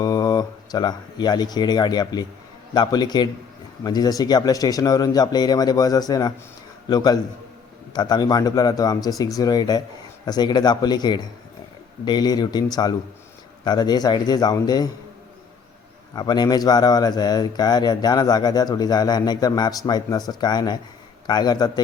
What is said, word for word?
चला ही आली खेड गाडी आपली, दापोली खेड. म्हणजे जसे की आपल्या स्टेशनवरून जे आपल्या एरियामध्ये बस असते ना लोकल, आता आम्ही भांडुपला राहतो, आमचे सिक्स झिरो एट आहे, तसं इकडे दापोली खेड डेली रुटीन चालू. दादा दे साईड दे, जाऊन दे. आपण एम एच बारावालाच आहे काय रे, द्या ना जागा द्या थोडी जायला. ह्यांना एकतर मॅप्स माहीत नसतात काय नाही, काय करतात ते